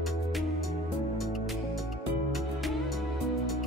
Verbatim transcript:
(no speech)